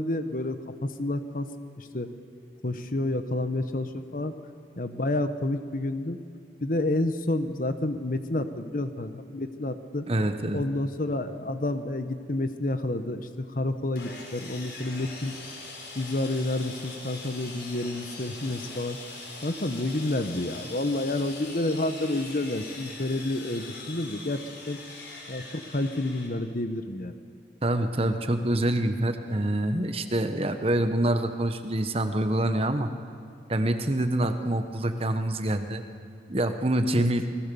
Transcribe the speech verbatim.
de böyle kafasından kasıp işte koşuyor, yakalanmaya çalışıyor falan. Ya bayağı komik bir gündü. Bir de en son zaten Metin attı biliyor musun kanka? Metin attı. Evet, evet. Ondan sonra adam e, gitti Metin'i yakaladı. İşte karakola gittiler. Ondan sonra Metin bizi arıyor, neredesiniz kanka böyle biz yerimizi söylemiyoruz falan. Kanka ne günlerdi ya. Vallahi yani o günleri harbiden özlüyorum yani. Şimdi şöyle bir e, düşündüm de gerçekten ya, çok kaliteli günler diyebilirim yani. Tabii tabii, çok özel günler. Ee, işte ya böyle bunlar da konuşunca insan duygulanıyor ama ya Metin dedin, aklıma okuldaki anımız geldi. Ya bunu Cemil